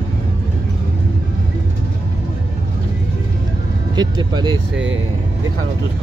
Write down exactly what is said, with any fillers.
¿Qué te parece? Déjanos tus